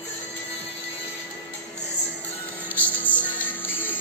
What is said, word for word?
(no speech)